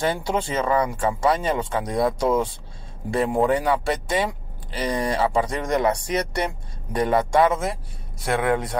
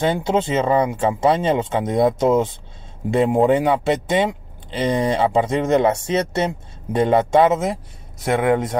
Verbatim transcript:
Centro cierran campaña los candidatos de Morena P T. Eh, a partir de las siete de la tarde se realizará